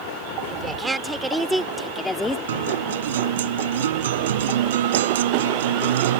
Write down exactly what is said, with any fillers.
If you can't take it easy, take it as easy.